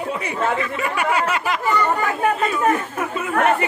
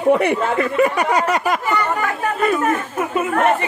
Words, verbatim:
Hoy! Lagi si